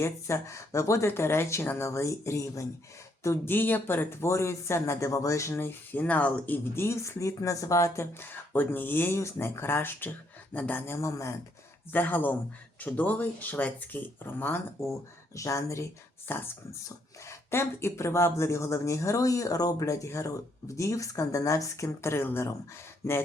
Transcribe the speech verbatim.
виводити речі на новий рівень. Тут дія перетворюється на дивовижний фінал, і дію слід назвати однією з найкращих на даний момент. Загалом, чудовий шведський роман у жанрі саспенсу. Темп і привабливі головні герої роблять героїв скандинавським трилером,